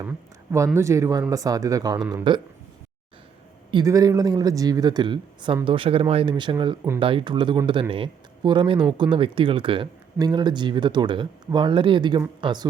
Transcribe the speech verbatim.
വന്നു ചേരുവാനുള്ള സാധ്യത കാണുന്നുണ്ട്. ഇതുവരെയുള്ള നിങ്ങളുടെ ജീവിതത്തിൽ സന്തോഷകരമായ നിമിഷങ്ങൾ ഉണ്ടായിട്ടുള്ളത് കൊണ്ട് തന്നെ പുറമേ നോക്കുന്ന വ്യക്തികൾക്ക് നിങ്ങളുടെ ജീവിതത്തോട് വളരെയധികം അസൂ